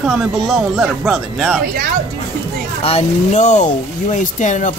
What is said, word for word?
Comment below and let a brother know. I know you ain't standing up